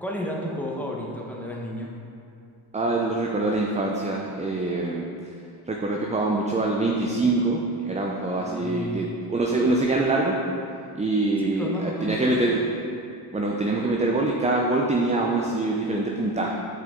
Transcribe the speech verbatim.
¿Cuáles eran tus juegos favoritos cuando eras niño? Ah, los recuerdos de la infancia. eh, recuerdo que jugaba mucho al veinticinco. Era un juego así que uno se, uno se queda en largo Sí, lo y eh, conozco, tenía que conozco. meter, bueno, teníamos que meter gol y cada gol tenía, vamos a decir, diferente puntaje.